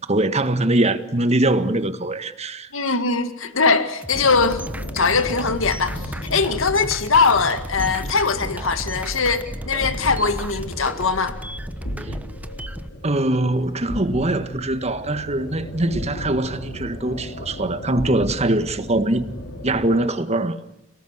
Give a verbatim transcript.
口味，他们可能也不能理解我们这个口味。嗯嗯，对，那就找一个平衡点吧。哎，你刚才提到了，呃，泰国菜挺好吃的，是那边泰国移民比较多吗？呃，这个我也不知道，但是那那几家泰国餐厅确实都挺不错的，他们做的菜就是符合我们亚洲人的口味儿嘛。